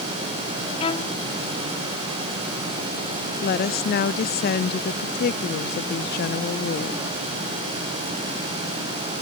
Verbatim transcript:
Let us now descend to the particulars of these general rules.